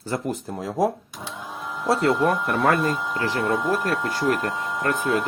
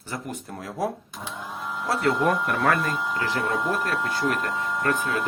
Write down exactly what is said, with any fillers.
Запустимо його. От його нормальний режим роботи. Як ви чуєте, працює